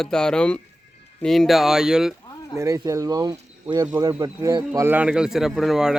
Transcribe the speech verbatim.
தாரம் நீண்ட ஆயுள், நிறை செல்வம், உயர் புகழ் பெற்று பல்லாண்டுகள் சிறப்புடன் வாழ